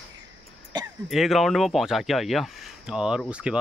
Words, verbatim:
एक राउंड में पहुंचा के आ गया और उसके बाद